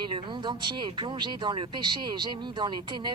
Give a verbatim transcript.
Et le monde entier est plongé dans le péché et gémit dans les ténèbres.